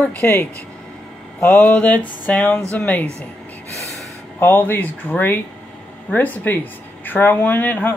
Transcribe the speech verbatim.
Cake. Oh, that sounds amazing. All these great recipes. Try one at home.